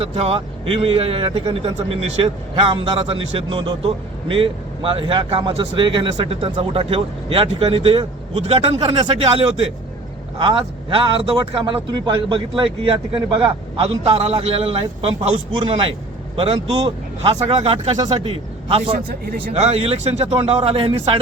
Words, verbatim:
ठेवा ही मी या ठिकाणी त्यांचा मी निषेध ह्या आमदाराचा निषेध नोंदवतो। मी ह्या कामाचं श्रेय घेण्यासाठी त्यांचा उठा ठेव या ठिकाणी ते उद्घाटन करण्यासाठी आले होते। आज ह्या अर्धवट कामाला तुम्ही बघितलंय की या ठिकाणी बघा अजून तारा लागलेल्या नाहीत, पंप हाऊस पूर्ण नाही, परंतु हा सगळा घाट कशासाठी? हा इलेक्शनच्या तोंडावर आले ह्यांनी